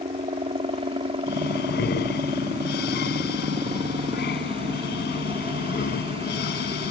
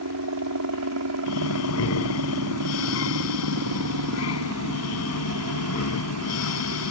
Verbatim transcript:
(no speech)